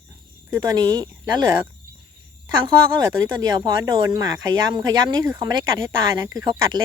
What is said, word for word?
คือตัวนี้แล้วเหลือทางข้อก็เหลือตัวนี้ตัวเดียวเพราะโดนหมาขย้ำขย้ำนี่คือเขาไม่ได้กัดให้ตายนะคือเขากัดเล่น